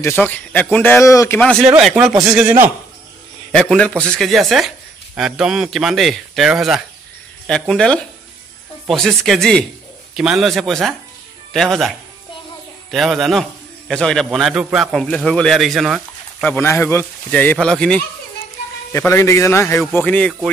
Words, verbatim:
দেখক এক কুইণ্টেল কিমান আছিল আৰু এক কুইণ্টেল পঁচিছ কেজি ন এক কুইণ্টেল পঁচিছ কেজি আছে একদম কিমান দেই তেৰ হাজাৰ এক কুইণ্টেল পঁচিছ কেজি কিমান লৈছে পইচা তেৰ হাজাৰ তেৰ হাজাৰ ন এচক এতিয়া বনাইটো পুৰা কমপ্লিট হৈ গ'ল ইয়াত দেখিছে নহয় পুৰা বনাই হৈ গ'ল এতিয়া এইফালৰখিনি এইফালৰখিনি দেখিছে নহয় সেই ওপৰখিনি